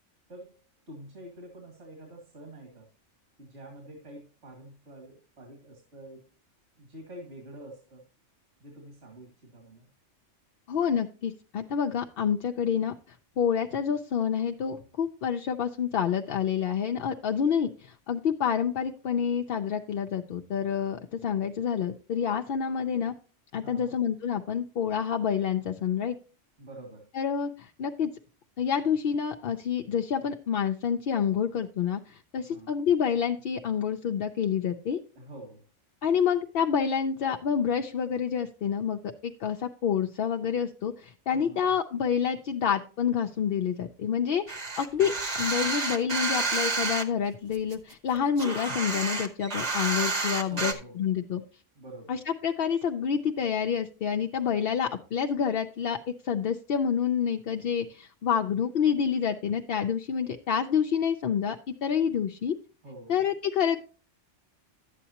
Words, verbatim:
तर तुमच्या इकडे पण असा एखादा सण आहे का? की ज्यामध्ये काही पारंपरिक पारिक असतं, जे काही वेगळं असतं, जे तुम्ही सांगू इच्छिता मला? हो, नक्कीच. आता बघा आमच्याकडे ना पोळ्याचा जो सण आहे तो खूप वर्षापासून चालत आलेला आहे आणि अ अजूनही अगदी पारंपरिकपणे साजरा केला जातो. तर अ, आता सांगायचं झालं तर या सणामध्ये ना आता हां, जसं म्हणतो ना आपण पोळा हा बैलांचा सण राइट? बरोबर. तर अ, नक्कीच या दिवशी ना अशी जशी आपण माणसांची अंघोळ करतो ना, तशीच हां. अगदी बैलांची अंघोळ सुद्धा केली जाते. हो. आणि मग त्या बैलांचा मग ब्रश वगैरे जे असते ना, मग एक असा कोळसा वगैरे असतो, त्यानी हां. त्या बैलाचे दात पण घासून दिले जाते. म्हणजे अगदी म्हणजे बैल म्हणजे आपल्या एखाद्या घरातील लहान मुलगा समजा ना, त्याची आपण अंघोळ किंवा हो, ब्रश हो. करून देतो. बरोबर. अशा प्रकारे सगळी ती तयारी असते आणि त्या बैलाला आपल्याच घरातला एक सदस्य म्हणून नाही का, जे वागणूक नी दिली जाते ना, त्या दिवशी म्हणजे त्याच दिवशी नाही समजा, इतरही दिवशी, हो. तर ती खरंच